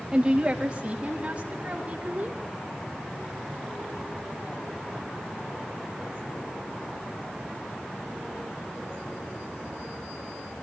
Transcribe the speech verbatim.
And do you ever see him ask the girl eagerly?